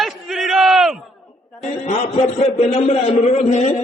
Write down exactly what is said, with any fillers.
आप सबसे विनम्र अनुरोध है